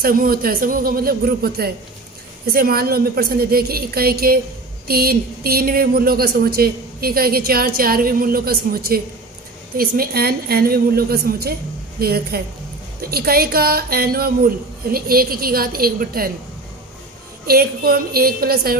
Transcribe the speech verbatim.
समूह होता है। समूह का मतलब ग्रुप होता है। जैसे मान लो हमें प्रश्न दे दिया कि इकाई के तीन तीनवें मूल्यों का समुच्चय, इकाई के चार चारवें मूल्यों का समुच्चय, तो इसमें एन एनवें मूल्यों का समुच्चय दे रखा है। तो इकाई का एनवा मूल यानी एक की घात एक बट्टा एन, एक को हम एक प्लस